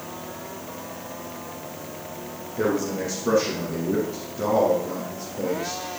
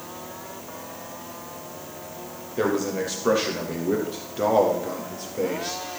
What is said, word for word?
There was an expression of a whipped dog on his face.